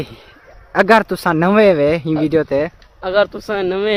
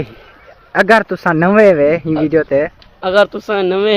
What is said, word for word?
अगर तुसा नवे वे ही वीडियो ते अगर तुसा नवे